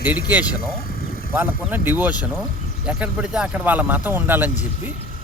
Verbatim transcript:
dedication, వాళ్ళకున్న devotion, ఎక్కడ పడితే అక్కడ వాళ్ళ మతం ఉండాలని చెప్పి